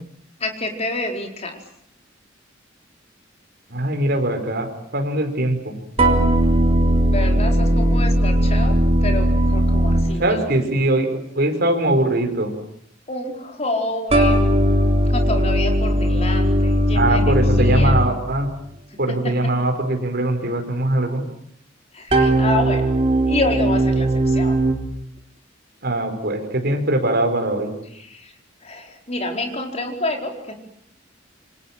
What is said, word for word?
¿A qué te dedicas? Ay, mira por acá, pasando el tiempo. ¿Verdad? Estás como desparchado, pero ¿cómo cómo así? Sabes que Pero sí, hoy, hoy he estado como aburrido. un joven con toda una vida por delante, llena de Ah, por eso te energía. llamaba, por eso te llamaba, porque siempre contigo hacemos algo. Ah, bueno. Y hoy no va a ser la excepción. Ah, pues, ¿qué tienes preparado para hoy? Mira, me encontré un juego que